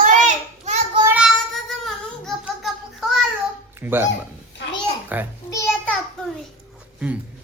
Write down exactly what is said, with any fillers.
बर बर काय हम्म